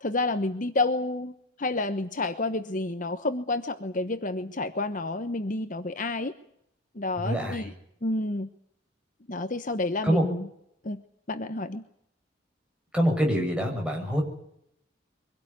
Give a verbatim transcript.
Thật ra là mình đi đâu hay là mình trải qua việc gì nó không quan trọng bằng cái việc là mình trải qua nó, mình đi nó với ai ấy. Đó, Với thì ai? ừm, đó, thì sau đấy là Có mình một ừ, bạn bạn hỏi đi. có một cái điều gì đó mà bạn hối